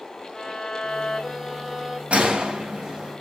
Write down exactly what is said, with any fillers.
(no speech)